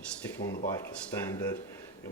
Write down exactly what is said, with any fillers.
Sticking on the bike as standard.